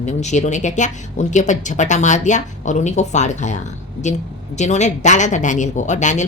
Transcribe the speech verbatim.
उन शेरों ने क्या किया, उनके ऊपर झपटा मार दिया और उन्हीं को फाड़ खाया जिन जिन्होंने डाला था डैनियल को। और डैनियल